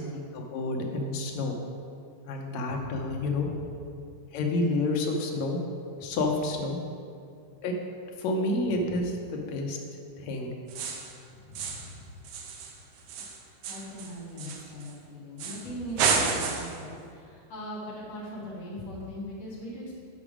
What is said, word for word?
sitting covered in snow, and that uh, you know heavy layers of snow, soft snow. It For me, it is the best thing. I can highly understand that feeling. My feeling is the same as well. Uh, but apart from the rainfall thing, because we do